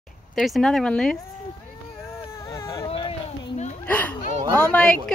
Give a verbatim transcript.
There's another one loose. Oh my goodness.